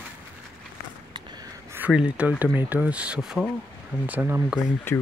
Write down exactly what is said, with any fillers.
Three little tomatoes so far, and then I'm going to